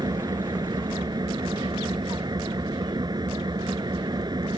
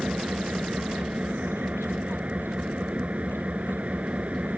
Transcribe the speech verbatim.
(no speech)